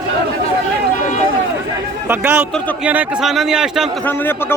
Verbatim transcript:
ਪੱਗਾਂ ਉੱਤਰ ਚੁੱਕੀਆਂ ਨੇ ਕਿਸਾਨਾਂ ਦੀਆਂ। ਇਸ ਟਾਈਮ ਕਿਸਾਨਾਂ ਦੀਆਂ ਪੱਗਾਂ